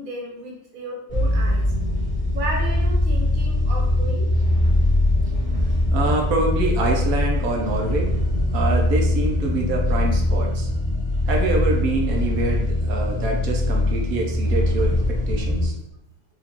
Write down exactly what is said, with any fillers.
them with your own eyes. Where are you thinking of going? Uh, probably Iceland or Norway. Uh, they seem to be the prime spots. Have you ever been anywhere uh, that just completely exceeded your expectations?